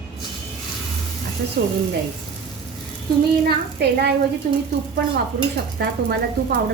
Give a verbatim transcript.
असं सोडून द्यायचं. तुम्ही ना तेलाऐवजी तुम्ही तूप पण वापरू शकता. तुम्हाला तूप आवडत